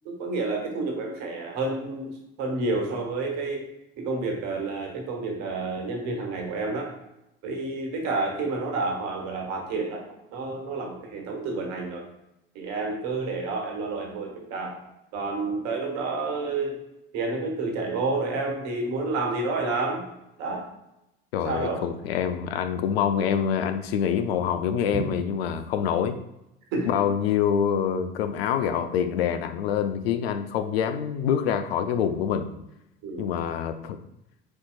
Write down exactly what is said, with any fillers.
có nghĩa là cái thu nhập của em sẽ hơn hơn nhiều so với cái cái công việc ờ, là cái công việc ờ, nhân viên hàng ngày của em đó. Với với cả khi mà nó đã hòa gọi là hoàn thiện rồi, nó nó là một cái hệ thống tự vận hành rồi, thì em cứ để đó em lo lo em ngồi kiểm tra. Còn tới lúc đó tiền nó cứ tự chảy vô, rồi em thì muốn làm gì đó phải làm đó. Trời Sao ơi, đâu. cùng em anh cũng mong em anh suy nghĩ màu hồng giống như em vậy nhưng mà không nổi. Bao nhiêu cơm áo gạo tiền đè nặng lên khiến anh không dám bước ra khỏi cái vùng của mình. Ừ. Nhưng mà